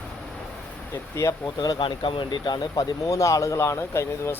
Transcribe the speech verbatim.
എത്തിയ പോത്തുകൾ കാണിക്കാൻ വേണ്ടിയിട്ടാണ്. പതിമൂന്ന് ആളുകളാണ് കഴിഞ്ഞ ദിവസം